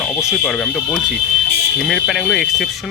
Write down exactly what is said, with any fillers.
অবশ্যই পারবে, আমি তো বলছি থিমের প্যানেলগুলো এক্সেপশন